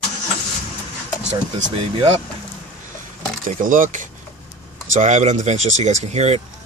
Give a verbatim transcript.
Start this baby up. Take a look. So I have it on the vent just so you guys can hear it.